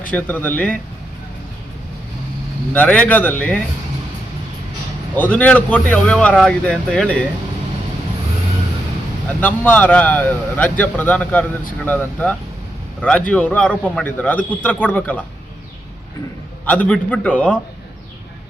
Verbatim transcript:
ಕ್ಷೇತ್ರದಲ್ಲಿ ನರೇಗಾದಲ್ಲಿ ಹದಿನೇಳು ಕೋಟಿ ಅವ್ಯವಹಾರ ಆಗಿದೆ ಅಂತ ಹೇಳಿ ನಮ್ಮ ರಾಜ್ಯ ಪ್ರಧಾನ ಕಾರ್ಯದರ್ಶಿಗಳಾದಂಥ ರಾಜೀವ್ ಅವರು ಆರೋಪ ಮಾಡಿದ್ದಾರೆ. ಅದಕ್ಕೆ ಉತ್ತರ ಕೊಡಬೇಕಲ್ಲ. ಅದು ಬಿಟ್ಬಿಟ್ಟು